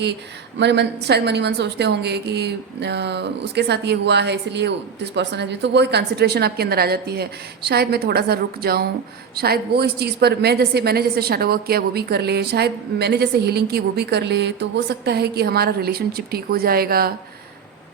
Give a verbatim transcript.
कि मन मन शायद मनी मन सोचते होंगे कि आ, उसके साथ ये हुआ है इसलिए दिस पर्सन है, तो वो एक कंसिडरेशन आपके अंदर आ जाती है, शायद मैं थोड़ा सा रुक जाऊं, शायद वो इस चीज़ पर मैं जैसे मैंने जैसे शैडो वर्क किया वो भी कर ले, शायद मैंने जैसे हीलिंग की वो भी कर ले, तो हो सकता है कि हमारा रिलेशनशिप ठीक हो जाएगा।